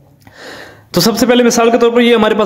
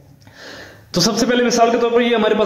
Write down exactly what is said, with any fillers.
तो सबसे पहले मिसाल के तौर पर ये हमारे पास